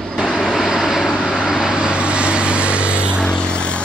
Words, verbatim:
(no speech)